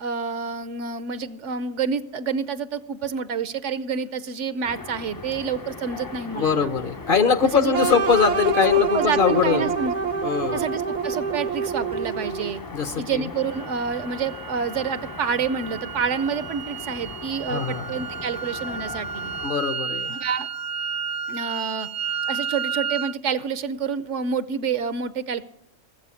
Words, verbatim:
अ, न म्हणजे अ, गणित गणिताचा तर खूपच मोठा विषय कारण की गणिताचं जे मॅथ्स आहे ते लवकर समजत नाही मुलांना. बरोबर आहे. काहींना खूपच त्यासाठी म्हणजे सोपं जातं आणि काहींना सोपं खूपच जातं आणि अवघड काहींना जातं. समजत नाही. त्यासाठी हं. सोप्या-सोप्या ट्रिक्स वापरल्या पाहिजे, जसं की की? जेणेकरून अ, म्हणजे अ, जर आता पाढे म्हटलं तर पाढ्यांमध्ये पण ट्रिक्स आहेत, की अ, हां, पटकन हां. ते कॅल्क्युलेशन होण्यासाठी बरोबर आहे. किंवा अ, असे छोटे-छोटे म्हणजे कॅल्क्युलेशन करून अ, मोठी बे मोठे कॅल्क